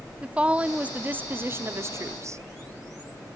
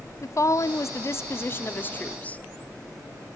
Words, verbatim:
The following was the disposition of his troops.